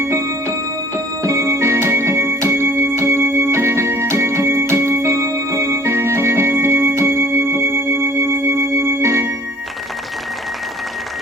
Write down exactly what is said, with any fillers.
(no speech)